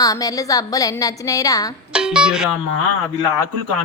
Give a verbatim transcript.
మెల్ల సబ్బులు ఎన్ని నచ్చినాయిరా? అవి ఆకులు